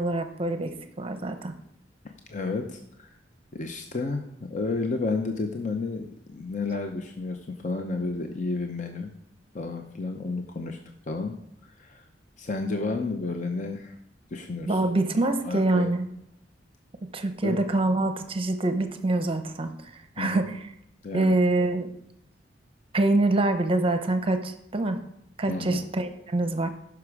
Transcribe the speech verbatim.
olarak böyle bir eksik var zaten. Evet. İşte öyle, ben de dedim hani neler düşünüyorsun falan, hani böyle iyi bir menü falan filan, onu konuştuk falan. Sence var mı böyle, ne düşünürsün Daha bitmez ki farklı, yani. değil mi? Türkiye'de kahvaltı çeşidi bitmiyor zaten. Hı hı. Yani Ee, Peynirler bile zaten kaç, değil mi? hı Kaç hı. çeşit peynirimiz var.